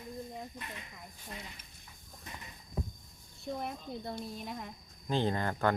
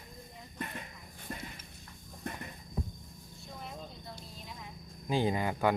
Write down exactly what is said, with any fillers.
รู้แล้วที่ไปขายช่วยคือตรงนี้นะคะนี่นะครับตอน